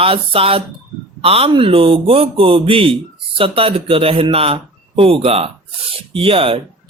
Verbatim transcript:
साथ साथ आम लोगों को भी सतर्क रहना होगा। यह